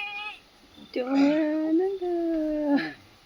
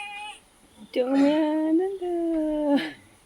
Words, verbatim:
救命！那个。